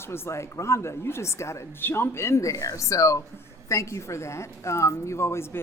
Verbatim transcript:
was like, Rhonda, you just got to jump in there. So thank you for that. Um, you've always been